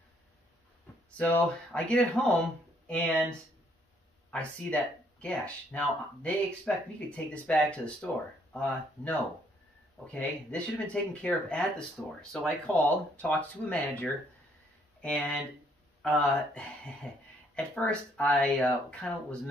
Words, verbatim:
So I get it home and I see that gash. Now, they expect me to take this bag to the store. Uh, no. Okay, this should have been taken care of at the store. So I called, talked to a manager, and uh, at first I uh, kind of was